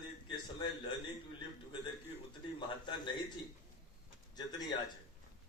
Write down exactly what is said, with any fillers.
के समय learning to live together की उतनी महत्ता नहीं थी जितनी आज है।